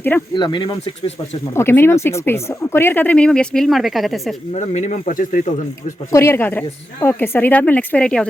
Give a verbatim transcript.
ಇಲ್ಲ minimum six piece purchase ಮಾಡಬೇಕು. Okay, minimum six piece. Courier ಗಾದ್ರೆ minimum ಎಷ್ಟು bill ಮಾಡಬೇಕಾಗುತ್ತೆ sir? Madam minimum purchase three thousand rupees courier ಗಾದ್ರೆ. Okay sir, ಇದಾದ್ಮೇಲೆ next variety ಯಾವುದು?